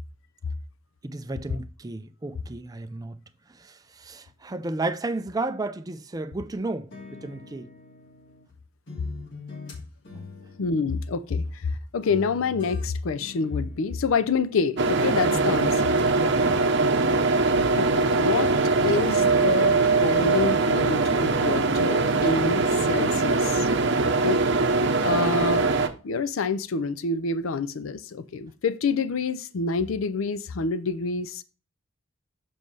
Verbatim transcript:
It is vitamin K. Okay, I am not uh, the life science guy, but it is uh, good to know vitamin K. Hmm. Okay. Okay. Now my next question would be so vitamin K. Okay, that's the answer. What is the boiling point of water in Celsius? Okay. Uh, you're a science student, so you'll be able to answer this. Okay. fifty degrees, ninety degrees, one hundred degrees,